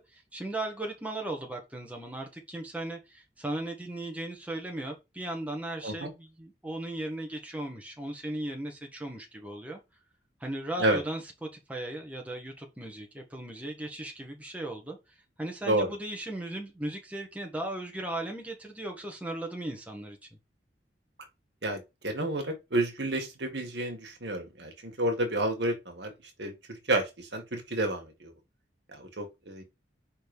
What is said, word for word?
Şimdi algoritmalar oldu baktığın zaman. Artık kimse, hani, sana ne dinleyeceğini söylemiyor. Bir yandan her Hı hı. şey bi onun yerine geçiyormuş, onu senin yerine seçiyormuş gibi oluyor. Hani, Evet. radyodan Spotify'a ya da YouTube Müzik, Apple Müzik'e geçiş gibi bir şey oldu. Hani, sence Doğru. bu değişim müzim müzik zevkini daha özgür hâle mi getirdi yoksa sınırladı mı insanlar için? Ya, genel olarak özgürleştirebileceğini düşünüyorum ya. Çünkü orada bir algoritma var. İşte, türkü açtıysan türkü devam ediyor bu. Ya, bu çok, eee